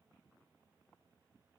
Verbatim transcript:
(no speech)